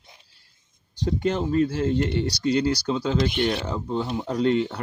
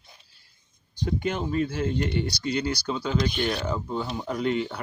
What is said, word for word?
फिर क्या उम्मीद है ये इसकी, यानी इसका मतलब है कि अब हम अर्ली